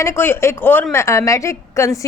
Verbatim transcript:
मैंने कोई एक और मैजिक कंसील